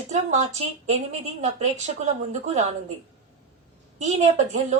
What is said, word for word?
చిత్రం మార్చి ఎనిమిదిన ప్రేక్షకుల ముందుకు రానుంది. ఈ నేపథ్యంలో